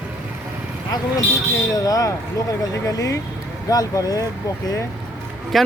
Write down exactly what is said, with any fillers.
এখন দুধ নিয়ে দাদা লোকের কাছে গেলি গাল করে বকে।